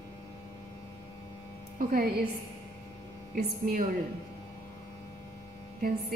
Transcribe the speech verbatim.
Okay, it's it's muted. You can see